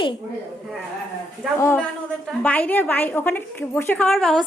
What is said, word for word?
বাইরে ওখানে বসে খাওয়ার ব্যবস্থা